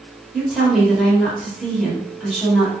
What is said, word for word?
You tell me that I am not to see him. I shall not